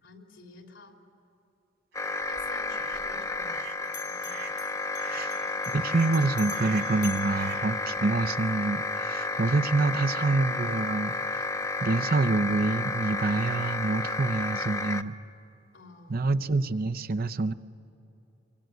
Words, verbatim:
弹吉他。没听过这首歌的歌名吗？好挺陌生的，我都听到他唱过年少有为、李白呀、模特呀之类的，然后近几年写了首。